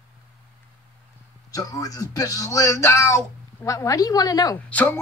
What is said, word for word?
So who these bitches live now? What, why do you want to know? Somewhere